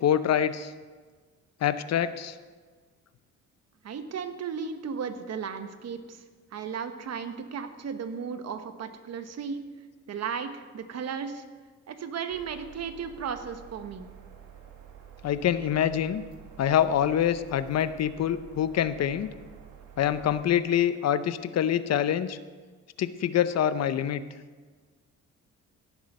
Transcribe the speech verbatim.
Portraits, abstracts. I tend to lean towards the landscapes. I love trying to capture the mood of a particular scene, the light, the colors. It's a very meditative process for me. I can imagine. I have always admired people who can paint. I am completely artistically challenged. Stick figures are my limit.